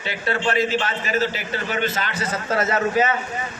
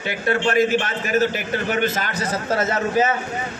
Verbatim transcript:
tractor पर यदि बात करें तो ट्रैक्टर पर भी साठ से सत्तर हजार रुपया